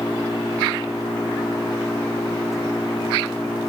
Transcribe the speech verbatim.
(no speech)